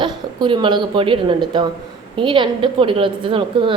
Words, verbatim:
കുരുമുളക് പൊടി ഇടുന്നുണ്ട് കേട്ടോ. ഈ രണ്ട് പൊടികൾ നമുക്ക്